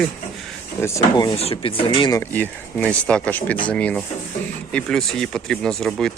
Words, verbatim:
Тобто це повністю під заміну і низ також під заміну. І плюс її потрібно зробити